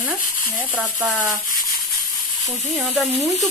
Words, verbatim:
né? Pra tá cozinhando. É muito